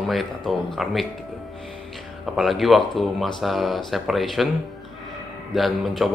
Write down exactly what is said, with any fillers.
soulmate atau karmic gitu. Apalagi waktu masa separation dan mencoba